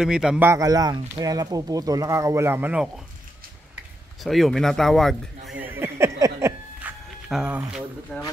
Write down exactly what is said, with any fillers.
Gamitan, baka lang. Kaya napuputol, nakakawala manok. So yun, minatawag. uh,